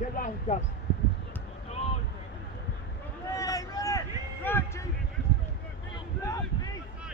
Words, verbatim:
Get round, Gus.